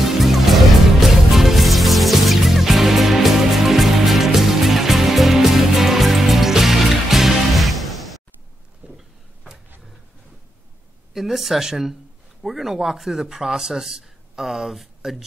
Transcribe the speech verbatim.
In this session, we're going to walk through the process of